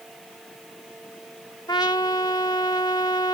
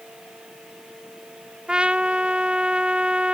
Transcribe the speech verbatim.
(no speech)